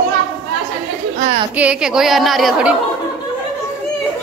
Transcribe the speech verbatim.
cake है कोई नारियल थोड़ी